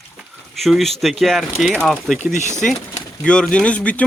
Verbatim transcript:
Şu üstteki erkeği, alttaki dişisi. Gördüğünüz bütün